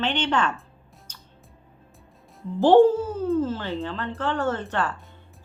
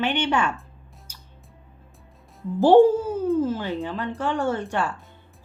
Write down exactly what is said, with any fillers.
ไม่ได้แบบบุ้งอะไรเงี้ยมันก็เลยจะ